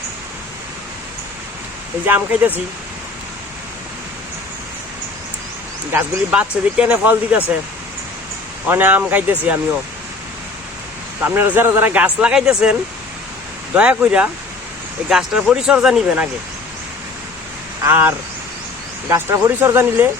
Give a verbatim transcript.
এই যে আম খাইতেছি, গাছগুলি বাচ্চা দিয়ে কেনে ফল দিতেছে, অনেক আম খাইতেছি আমিও। আপনারা যারা যারা গাছ লাগাইতেছেন দয়া কইরা এই গাছটার পরিচর্যা নিবেন আগে, আর গাছটার পরিচর্যা নিলে